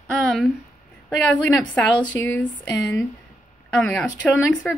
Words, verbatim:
Um, like I was looking up saddle shoes and oh my gosh, turtlenecks were